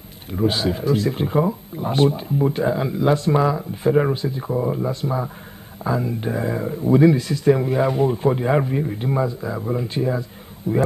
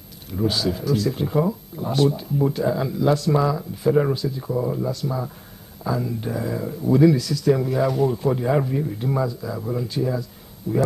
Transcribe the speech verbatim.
Road safety, uh, road safety corps, both, both uh, and LASMA, the Federal Road Safety Corps, LASMA, and uh, within the system we have what we call the R V, Redeemers uh, Volunteers. We have